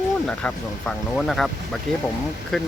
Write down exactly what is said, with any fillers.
นะครับส่วนฝั่งโน้นนะครับเมื่อกี้ผมขึ้น